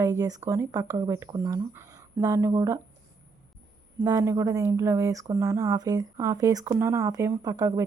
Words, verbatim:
Fry చేసుకొని పక్కకు పెట్టుకున్నాను. దాన్ని కూడా దాన్ని కూడా దీంట్లో వేసుకున్నాను. హాఫ్ హాఫ్ వేసుకున్నాను, హాఫ్ ఏమో పక్కకు పెట్టి